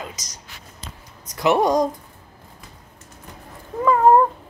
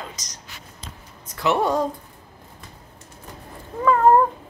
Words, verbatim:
It's cold. Meow.